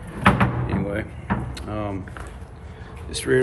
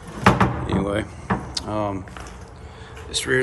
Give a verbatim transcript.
Anyway, um, this rear